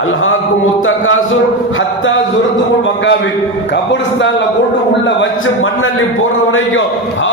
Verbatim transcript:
அல்ஹாக்குமுத் தகாசுர் ஹத்தா ஸுர்துமுல் மகாபிர், கபர்ஸ்தான்ல போட்டு உள்ள வச்சு மண்ணள்ளி போற வரைக்கும்